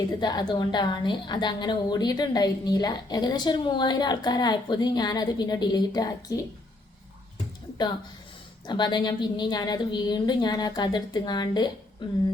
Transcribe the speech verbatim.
ചെയ്തത്. അതുകൊണ്ടാണ് അതങ്ങനെ ഓടിയിട്ടുണ്ടായിരുന്നില്ല. ഏകദേശം ഒരു മൂവായിരം ആൾക്കാരായപ്പോൾ ഞാനത് പിന്നെ ഡിലീറ്റ് ആക്കി കേട്ടോ. അപ്പോൾ അത് ഞാൻ പിന്നെ ഞാനത് വീണ്ടും ഞാൻ ആ കഥ എടുത്തുങ്ങാണ്ട്